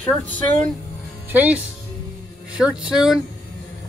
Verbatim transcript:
Shirt soon. Chase, shirt soon.